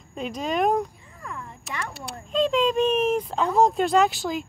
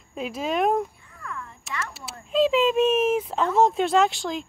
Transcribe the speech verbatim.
They do? Yeah, that one. Hey, babies. Oh, look, there's actually